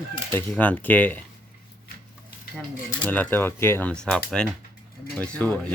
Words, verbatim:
แต่ขี้ข้านแกะเวลาแต่ว่าแกะมันสับไว้นะไว้สู้